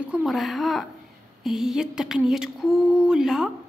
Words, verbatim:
لكم راها هي التقنيات كلها